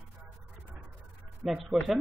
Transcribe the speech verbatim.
Next question.